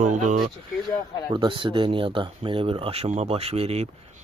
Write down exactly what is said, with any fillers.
oldu. Burada Sidoniyada belə bir aşınma baş verib.